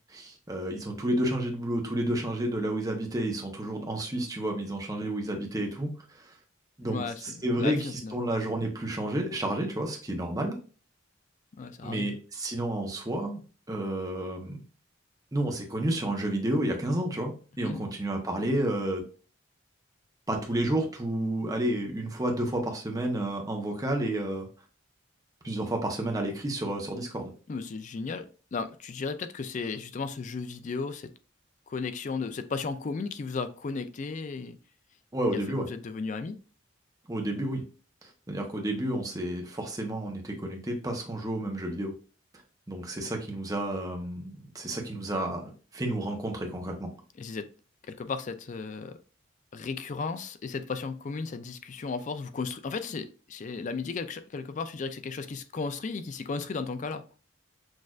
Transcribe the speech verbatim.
Heu, ils ont tous les deux changé de boulot, tous les deux changé de là où ils habitaient. Ils sont toujours en Suisse, tu vois? Mais ils ont changé où ils habitaient et tout. Donc Ouais, c'est c'est la vrai vie qu'ils ont finalement. la journée plus changée chargée, tu vois? Ce qui est normal. Ouais, ça arrive. Mais sinon en soi, hem, nous on s'est connus sur un jeu vidéo il y a quinze ans, tu vois? Et on Mmh. continue à parler, heu, pas tous les jours, tout allez, une fois, deux fois par semaine, heu, en vocal et heu, plusieurs fois par semaine à l'écrit sur, heu, sur Discord. Mais c'est génial. Non, tu dirais peut-être que c'est justement ce jeu vidéo, cette connexion de cette passion commune qui vous a connectés et Ouais, au qui a fait début, que ouais. vous êtes devenus amis? Au début, oui. C'est-à-dire qu'au début, on s'est forcément on était connectés parce qu'on jouait aux mêmes jeux vidéo. Donc c'est ça qui nous a, hem, c'est ça qui nous a fait nous rencontrer concrètement. Et c'est cette quelque part cette, heu, récurrence et cette passion commune, cette discussion en force, vous constru en fait, c'est c'est l'amitié quelque ch quelque part, tu dirais que c'est quelque chose qui se construit et qui s'est construit dans ton cas là?